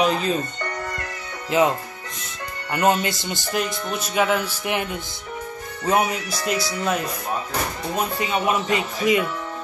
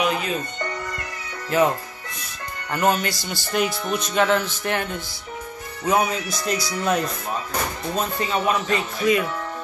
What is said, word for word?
Oh, you. Yo, I know I made some mistakes, but what you gotta understand is we all make mistakes in life. But one thing I want to make clear,